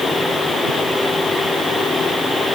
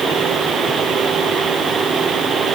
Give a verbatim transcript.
(no speech)